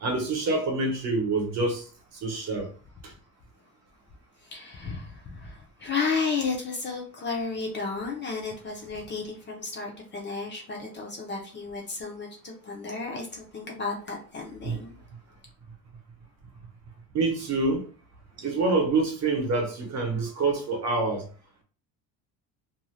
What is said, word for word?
and the social commentary was just so sharp. Right, it was so clearly done and it was entertaining from start to finish, but it also left you with so much to ponder. I still think about that ending. Me too. It's one of those films that you can discuss for hours.